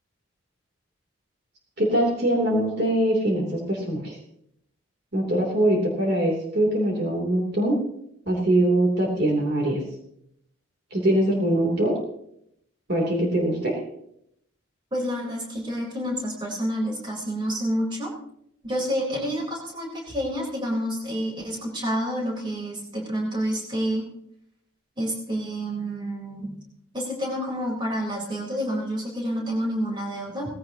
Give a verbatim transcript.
¿Qué tal si hablamos de finanzas personales? Mi autora favorita para esto, que me ha ayudado un montón, ha sido Tatiana Arias. ¿Tú tienes algún autor o alguien que te guste? Pues la verdad es que yo de finanzas personales casi no sé mucho. Yo sé, he leído cosas muy pequeñas, digamos, eh, he escuchado lo que es de pronto este, este, mm, este tema como para las deudas, digamos, yo sé que yo no tengo ninguna deuda,